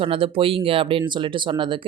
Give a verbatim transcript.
சொன்னது பொய்ங்க அப்படின்னு சொல்லிட்டு சொன்னதுக்கு